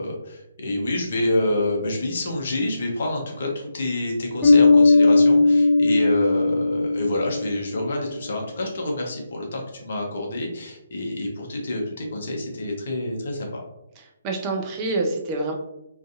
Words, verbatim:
et oui, je vais, heu, beh, je vais y songer, je vais prendre en tout cas tous tes tes conseils en considération et heu et voilà, je vais je vais regarder tout ça. En tout cas, je te remercie pour le temps que tu m'as accordé et et pour tes tes tous tes conseils, c'était très très sympa. Bah, je t'en prie, heu, c'était vraim